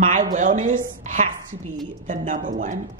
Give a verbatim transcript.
my wellness has to be the number one.